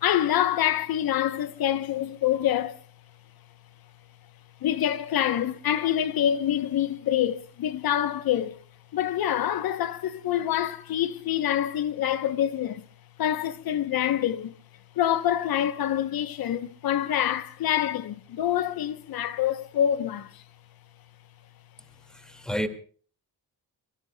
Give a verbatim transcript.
I love that freelancers can choose projects, reject clients, and even take midweek breaks without guilt. But yeah, the successful ones treat freelancing like a business, consistent branding, proper client communication, contracts, clarity. Those things matter so much. I